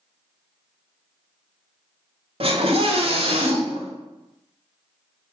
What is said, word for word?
(no speech)